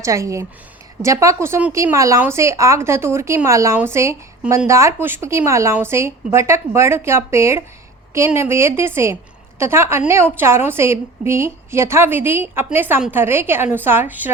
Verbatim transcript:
चाहिए। जपा कुसुम की मालाओं से, आग धतूर की मालाओं से, मंदार पुष्प की मालाओं से, बटक बड़ का पेड़ के नैवेद्य से तथा अन्य उपचारों से भी यथाविधि अपने सामर्थ्य के अनुसार